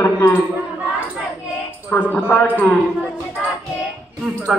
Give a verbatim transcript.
स्वच्छता के इस